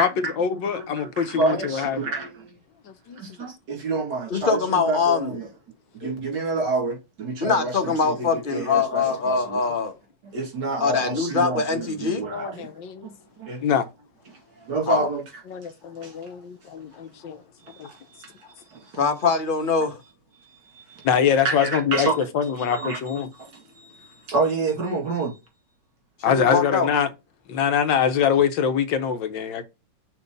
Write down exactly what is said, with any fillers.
Drop is over. I'm gonna put you on to what happened. If you don't mind. We're talking about um. Give, give me another hour. Let me try. We're not talking about fucking uh uh uh uh. If not, oh that new drop with N T G. Nah. No problem. So I probably don't know. Nah, yeah, that's why it's gonna be extra fun when I put you on. Oh yeah, put him on, put him on. I just, I just gotta nah, nah, nah, nah. I just gotta wait till the weekend over, gang. I,